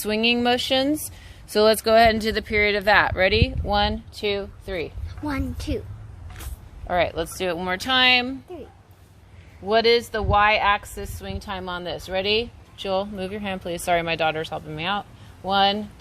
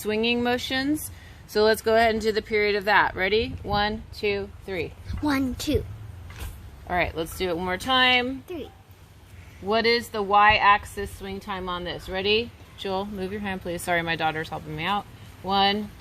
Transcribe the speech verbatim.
swinging motions. So let's go ahead and do the period of that. Ready? One, two, three. One, two. All right, let's do it one more time. Three. What is the y-axis swing time on this? Ready? Joel, move your hand, please. Sorry, my daughter's helping me out. One,